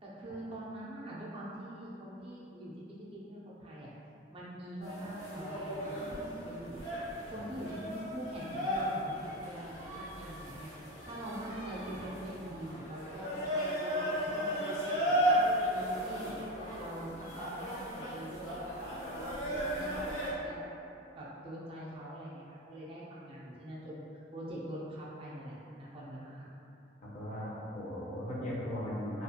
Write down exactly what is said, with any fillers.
แต่คือตอนนั้นน่ะด้วยความที่คนที่อยู่ที่ฟิลิปปินส์ที่เป็นคนไทยอ่ะมันมีค่อนข้างน้อยค่ะที่จะไปอยู่คนที่อยู่ที่นู่นคู่แข่งกันมากเลยค่ะเวลาสัมภาษณ์งานอย่างเงี้ยถ้าเราไม่มีอายุเยอะไม่ดีของเราก็จะได้เราทำแบบนี้แบบโดนใจเขาอะไรเงี้ยค่ะก็เลยได้ทำงานอยู่ที่นั่นจนโปรเจกต์โดนพับไปนั่นแหละณตอนนั้นนะคะครับแปลว่าโอ้โหก็เตรียมตัวมาดีมาก